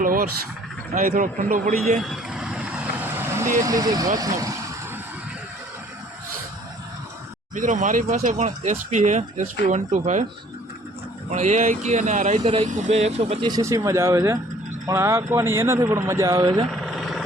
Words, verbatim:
વર્ષ આ થોડોક ઠંડો પડી જાય, ઠંડી એટલી છે વાત ન. મિત્રો મારી પાસે પણ એસપી છે, એસપી વન ટુ ફાઇવ, પણ એ આઈકી અને આ રાઇડર આઈક્યુ બે એકસો પચીસ સીસીમાં જ આવે છે, પણ આ આંકવાની એનાથી પણ મજા આવે છે.